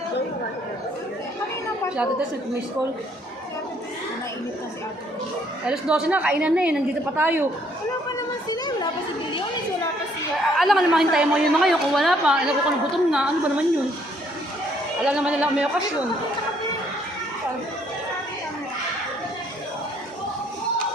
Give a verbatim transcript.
Si Ate Tess nag-miss call. Nainit na si Ate Tess. alas dose na, kainan na eh. Nandito pa tayo. Wala pa naman sila. Wala pa si Bilyones. Wala pa sila. Alam ka naman, hintayin mo yung mga yun. Kung wala pa, alam ko kung gutom na. Ano ba naman yun? Alam naman nila may okasyon.